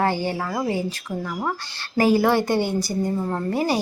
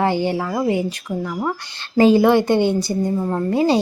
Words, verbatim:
అయ్యేలాగా వేయించుకుందాము. నెయ్యిలో అయితే వేయించింది మా మమ్మీ. నెయ్యి